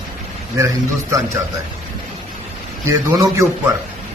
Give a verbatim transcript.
मेरा हिंदुस्तान चाहता है कि ये दोनों के ऊपर